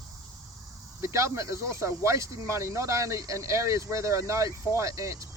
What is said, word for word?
The government is also wasting money not only in areas where there are no fire ants